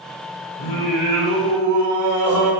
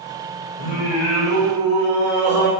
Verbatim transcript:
(no speech)